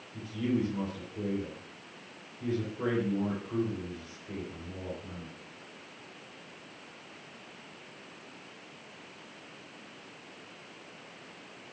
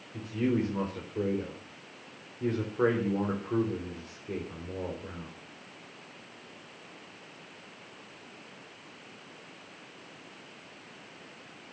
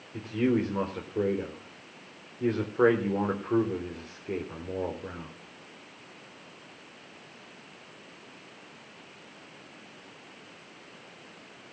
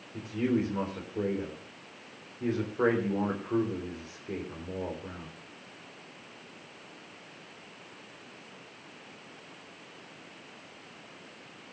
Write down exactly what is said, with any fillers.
It's you he's most afraid of. He is afraid you won't approve of his escape on moral grounds.